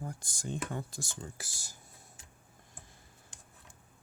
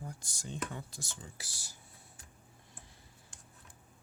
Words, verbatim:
Let's see how this works.